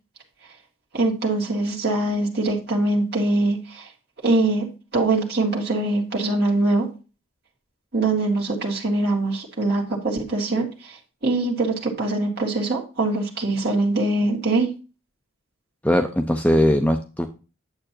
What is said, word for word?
Entonces ya es directamente eh, todo el tiempo se ve personal nuevo, donde nosotros generamos la capacitación y de los que pasan el proceso o los que salen de, de ahí. Claro, entonces no es tú.